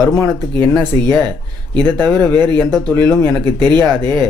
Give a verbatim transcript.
வருமானத்துக்கு என்ன செய்ய? இதை தவிர வேறு எந்த தொழிலும் எனக்கு தெரியாதே.